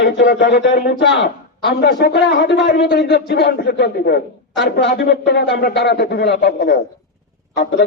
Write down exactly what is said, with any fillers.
আলোচনা জগতের মোচা আমরা সকলে হাতিমার মতো নিজের জীবন বিসর্জন দিব, তারপর আধিপত্যবাদ আমরা দাঁড়াতে দিব না কখনো। আপনাদের